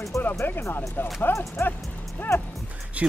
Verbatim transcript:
We put a big one on it though, huh?